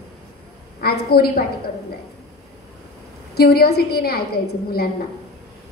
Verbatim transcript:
आज कोरी पाटी करून जायचं, क्युरिओसिटीने ऐकायचं मुलांना.